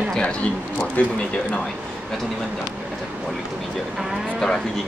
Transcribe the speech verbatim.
เนี่ยอาจจะยิงถอดตื้นตรงนี้เยอะหน่อยแล้วตรงนี้มันหย่อนอาจจะหัวลึกตรงนี้เยอะแต่เวลาคือยิง